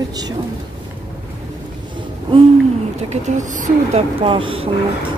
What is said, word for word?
Ммм, так это отсюда пахнет.